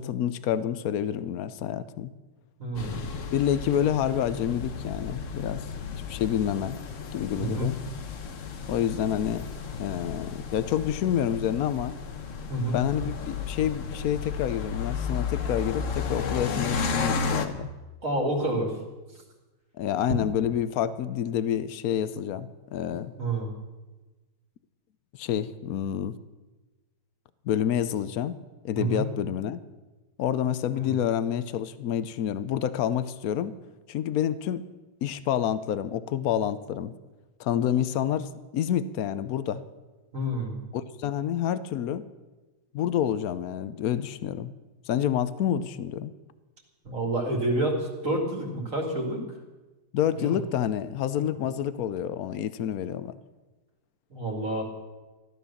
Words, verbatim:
tadını çıkardığımı söyleyebilirim üniversite hayatımın. Hmm. Bir ile iki böyle harbi acemilik yani. Biraz hiçbir şey bilmemem gibi gibi gibi. O yüzden hani e, ya çok düşünmüyorum üzerine ama hı hı. ben hani bir, bir şey bir şeye tekrar giriyorum. Üniversiteye tekrar girip tekrar okul hayatımda düşünüyorum. Aa o kadar. Ya aynen böyle bir farklı dilde bir şey yazacağım. Ee, hmm. Şey hmm, bölüme yazılacağım. Edebiyat Hı-hı. bölümüne. Orada mesela bir dil öğrenmeye çalışmayı düşünüyorum. Burada kalmak istiyorum. Çünkü benim tüm iş bağlantılarım, okul bağlantılarım, tanıdığım insanlar İzmit'te yani burada. Hmm. O yüzden hani her türlü burada olacağım yani. Öyle düşünüyorum. Sence mantıklı mı bu düşündüğüm? Vallahi edebiyat dört yıllık mı? Kaç yıllık? dört yıllık da hani hazırlık mazırlık oluyor. Onun eğitimini veriyorlar. Allah.